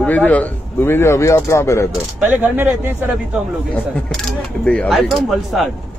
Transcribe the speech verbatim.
दुबे जी, दुबे जी अभी आप कहाँ पे रहते हो? पहले घर में रहते हैं सर, अभी तो हम लोग हैं सर। I from Valsad.